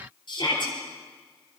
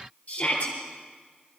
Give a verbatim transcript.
Shit.